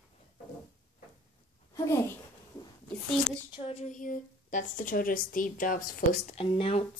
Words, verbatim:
Okay, you see this charger here? That's the charger Steve Jobs first announced.